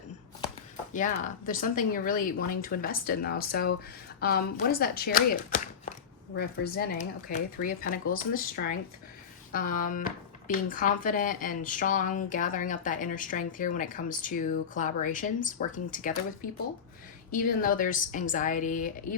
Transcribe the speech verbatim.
Yeah, there's something you're really wanting to invest in though. So um, what is that Chariot representing? Okay, Three of Pentacles and the Strength. Um, being confident and strong, gathering up that inner strength here when it comes to collaborations, working together with people. Even though there's anxiety,